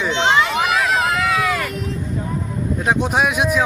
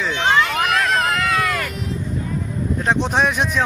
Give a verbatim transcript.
এটা কোথায় এসেছি